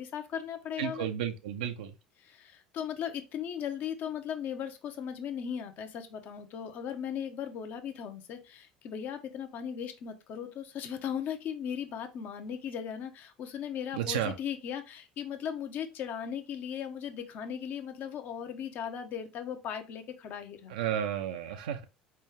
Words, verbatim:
साफ करना पड़ेगा उन्हें। बिल्कुल, बिल्कुल, बिल्कुल। तो मतलब इतनी जल्दी तो मतलब नेबर्स को समझ में नहीं आता है, सच बताऊँ तो। अगर मैंने एक बार बोला भी था उनसे कि भैया आप इतना पानी वेस्ट मत करो, तो सच बताऊँ ना कि मेरी बात मानने की जगह ना उसने मेरा अच्छा, अपोज़िट ही किया, कि मतलब मुझे चिढ़ाने के लिए या मुझे दिखाने के लिए मतलब वो और भी ज़्यादा देर तक वो पाइप लेके खड़ा ही रहा। अ,